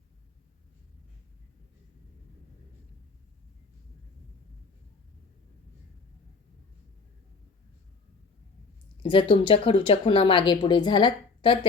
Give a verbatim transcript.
जर तुमच्या खडूच्या खुणा मागे पुढे झालात तर